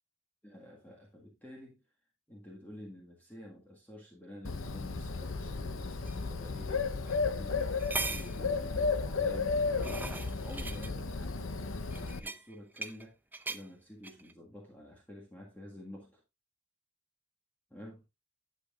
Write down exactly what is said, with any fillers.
آآ ف فبالتالي أنت بتقول لي إن النفسية ما بتأثّرش برن الجرس أو الناس مش متفائلين أو حاجة كده بتأثّر بالسلب عمر ما هي بالصورة الكاملة لو نفسيته مش متضبّطة، أنا أختلف معاك في هذه النقطة، تمام؟